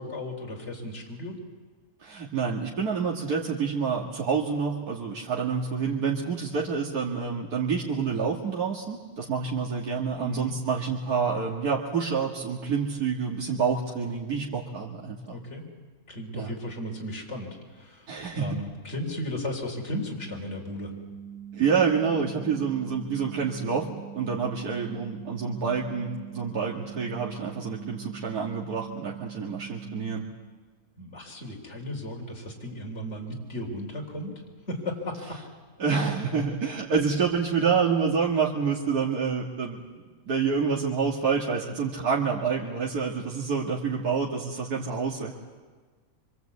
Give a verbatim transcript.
Workout oder fährst du ins Studio? Nein, ich bin dann immer zu der Zeit bin ich immer zu Hause noch, also ich fahre dann nirgendwo hin. Wenn's gutes Wetter ist, dann ähm, dann gehe ich 'ne Runde laufen draußen. Das mache ich immer sehr gerne. Ansonsten mache ich 'n paar, ähm, ja, Push-ups und Klimmzüge, 'n bisschen Bauchtraining, wie ich Bock habe einfach. Okay, klingt auf Ja. jeden Fall schon mal ziemlich spannend. Ähm, Klimmzüge, das heißt, du hast 'ne Klimmzugstange in der Bude? Ja, genau. Ich habe hier so 'n so 'n wie so 'n kleines Loch und dann habe ich eben um an so 'm Balken so 'n Balkenträger habe ich dann einfach so 'ne Klimmzugstange angebracht und da kann ich dann immer schön trainieren. Machst du dir keine Sorgen, dass das Ding irgendwann mal mit dir runterkommt? Also, ich glaube, wenn ich mir darüber Sorgen machen müsste, dann äh, dann wäre hier irgendwas im Haus falsch, weil es ist halt so 'n tragender Balken, weißt du? Also, das ist so dafür gebaut, dass es das ganze Haus hält.